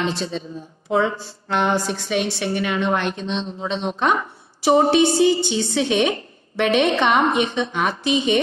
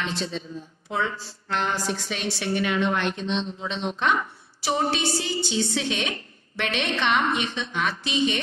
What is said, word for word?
കാണിച്ചു തരുന്നത്. അപ്പോൾ സിക്സ് ലൈൻസ് എങ്ങനെയാണ് വായിക്കുന്നത് ഒന്നുകൂടെ നോക്കാം. ചോട്ടി സി ചീസ് ഹേ ബഡേ കാം യഹ് ആത്തി ഹേ